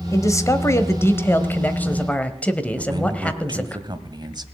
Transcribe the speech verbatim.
In discovery of the detailed connections of our activities and what happens in